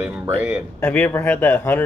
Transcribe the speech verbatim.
Bread. Have you ever had that hundred